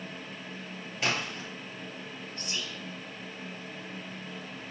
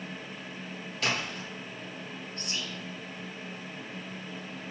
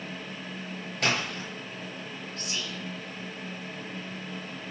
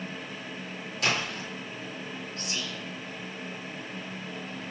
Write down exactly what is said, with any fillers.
C.